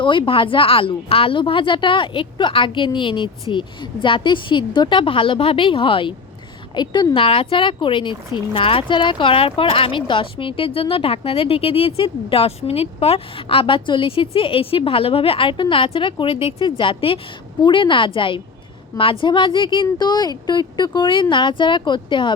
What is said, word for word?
ওই ভাজা আলু আলু ভাজাটা একটু আগে নিয়ে নিচ্ছি যাতে সিদ্ধটা ভালোভাবেই হয়। একটু নাড়াচাড়া করে নিচ্ছি। নাড়াচাড়া করার পর আমি দশ মিনিটের জন্য ঢাকনা দিয়ে ঢেকে দিয়েছি। দশ মিনিট পর আবার চলে এসেছি, এসে ভালোভাবে আর একটু নাড়াচাড়া করে দেখছি যাতে পুড়ে না যায়। মাঝে মাঝে কিন্তু একটু একটু করে নাড়াচাড়া করতে হবে।